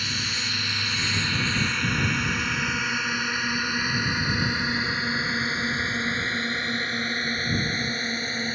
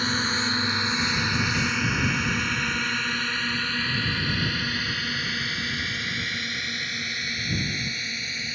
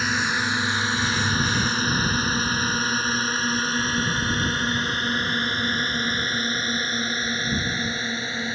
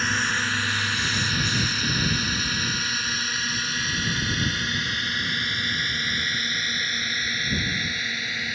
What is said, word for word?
(no speech)